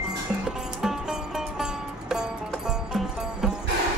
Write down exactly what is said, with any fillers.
(no speech)